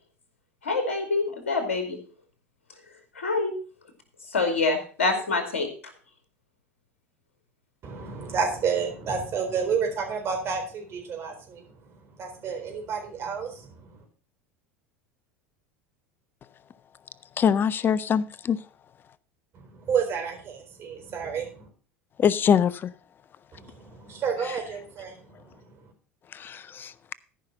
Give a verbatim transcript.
Hey, baby. That baby. Hi. So yeah, that's my take. That's good. That's so good. We were talking about that too, Deidre, last week. That's good. Anybody else? Can I share something? Who is that? I can't see. Sorry. It's Jennifer. Sure, go ahead, Jennifer.